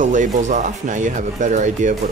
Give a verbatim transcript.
the labels off. Now you have a better idea of what